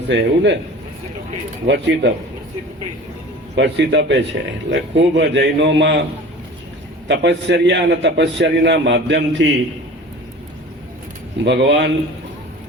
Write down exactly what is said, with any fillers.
એવું ને વર્ષિતપ વર્ષિતપે છે એટલે ખૂબ જૈનોમાં તપશ્ચર્યા અને તપશ્ચર્યાના માધ્યમથી ભગવાન